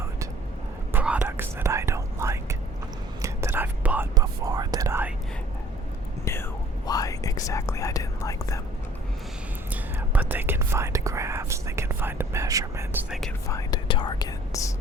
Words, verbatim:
products that I don't like, that I've bought before, that I knew why exactly I didn't like them. But they can find graphs, they can find measurements, they can find targets.